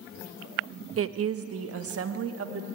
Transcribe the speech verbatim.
It is the assembly of the